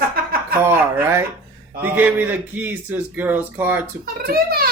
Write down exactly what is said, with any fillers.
car, right? He um, gave me the keys to his girl's car to, to